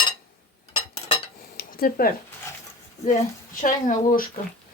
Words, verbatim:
Тепер де чайна ложка